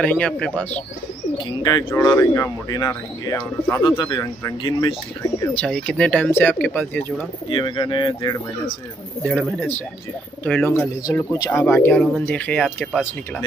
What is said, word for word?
रहेंगे अपने पास? किंगा एक जोड़ा रहेगा, मोटिना रहेंगे और ज़्यादातर रंग, रंगीन में दिखाएंगे। अच्छा, ये कितने टाइम से आपके पास ये जोड़ा? ये मैंने डेढ़ महीने से डेढ़ महीने से तो ये लोगों का रिजल्ट कुछ आप आगे लोगों देखे आपके पास निकला?